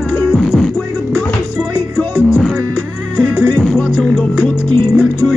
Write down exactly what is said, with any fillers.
Swoich oczach, kiedy płaczą do wódki, na której